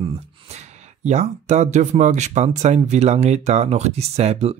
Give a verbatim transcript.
Ja, da dürfen wir gespannt sein, wie lange da noch die Säbel